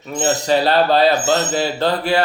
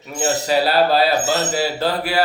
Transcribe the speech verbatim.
सैलाब आया, बह गए, दह गया